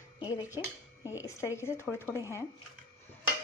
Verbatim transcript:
ये देखिए, ये इस तरीके से थोड़े थोड़े हैं।